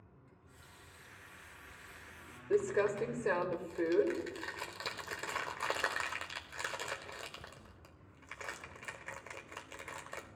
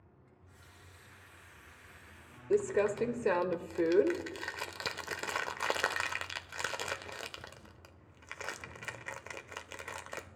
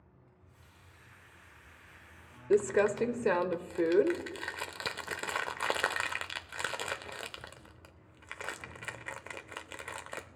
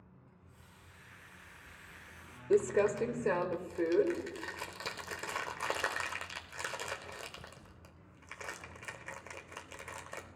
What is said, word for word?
Disgusting sound of food.